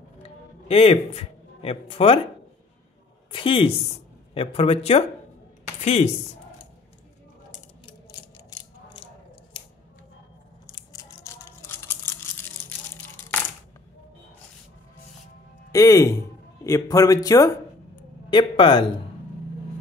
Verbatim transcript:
F, F for fish, F for बच्चों fish. A, A for बच्चों apple.